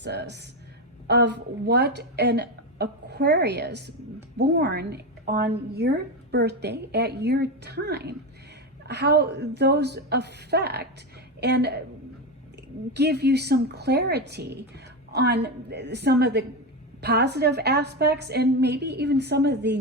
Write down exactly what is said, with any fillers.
of what an Aquarius born on your birthday at your time, how those affect and give you some clarity on some of the positive aspects and maybe even some of the